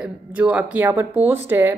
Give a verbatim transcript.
जो आपकी यहाँ पर पोस्ट है